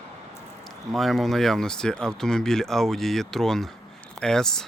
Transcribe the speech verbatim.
Маємо в наявності автомобіль Audi e-tron S